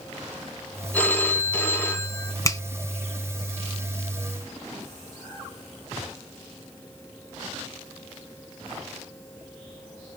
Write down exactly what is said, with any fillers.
(no speech)